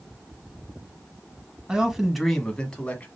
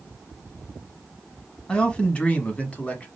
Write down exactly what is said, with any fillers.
I often dream of intellectual